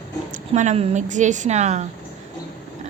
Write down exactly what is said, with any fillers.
మనం మిక్స్ చేసిన